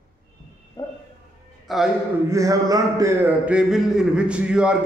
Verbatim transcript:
I, you have learnt a table in which you are